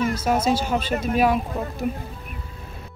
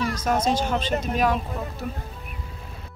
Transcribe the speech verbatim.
Az önce hapşırdım, bir an korktum.